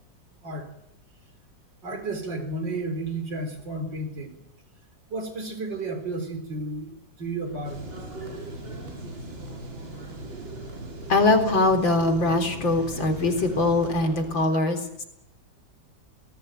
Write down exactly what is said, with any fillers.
Art. Artists like Monet really transform painting. What specifically appeals you to to you about it? I love how the brush strokes are visible and the colors